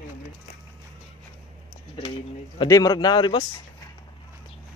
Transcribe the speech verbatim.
Drainage. Ade marag na ri boss.